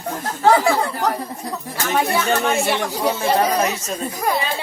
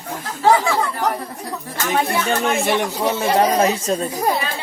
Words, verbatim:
আমার